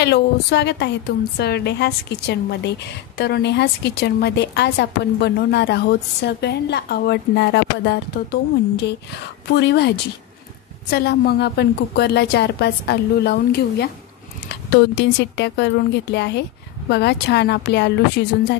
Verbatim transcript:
Hello, स्वागत आहे तुमचं नेहास किचनमध्ये। तर नेहास किचनमध्ये आज आपण बनवणार आहोत सगळ्यांना आवडणारा पदार्थ, तो म्हणजे पुरी भाजी। चला मग आपण कुकरला चार पाच आलू लावून घेऊया। दोन तीन शिट्ट्या करून घेतल्या आहे। बघा छान आपले आलू शिजून झाले।